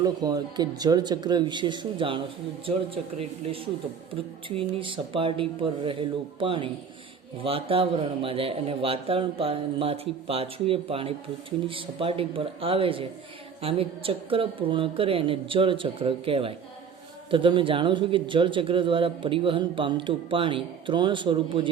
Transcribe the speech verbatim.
કે જળચક્ર વિશે શું જાણો છો? જળચક્ર એટલે શું? તો પૃથ્વીની સપાટી પર રહેલું પાણી વાતાવરણમાં જાય અને વાતાવરણમાંથી પાછું એ પાણી પૃથ્વીની સપાટી પર આવે છે. આમે ચક્ર પૂર્ણ કરે અને જળચક્ર કહેવાય. તો તમે જાણો છો કે જળચક્ર દ્વારા પરિવહન પામતું પાણી ત્રણ સ્વરૂપો